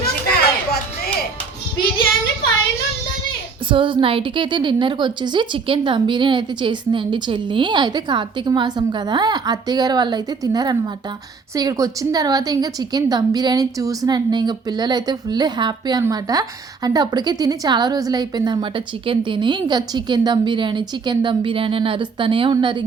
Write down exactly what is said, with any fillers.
So నైట్కి అయితే డిన్నర్కి వచ్చేసి చికెన్ దమ్ బిర్యానీ అయితే చేసిందండి చెల్లి. అయితే కార్తీక మాసం కదా, అత్తయ్యగారు వాళ్ళు అయితే తిన్నారనమాట. సో ఇక్కడికి వచ్చిన తర్వాత ఇంకా చికెన్ దమ్ బిర్యానీ చూసిన వెంటనే ఇంకా పిల్లలు అయితే ఫుల్ హ్యాపీ అనమాట. అంటే అప్పటికే తిని చాలా రోజులు అయిపోయింది అనమాట చికెన్ తిని. ఇంకా చికెన్ దమ్ బిర్యానీ చికెన్ దమ్ బిర్యానీ అని అరుస్తూనే ఉన్నారు.